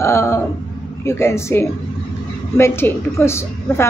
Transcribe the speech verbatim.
uh, you can say melting, because the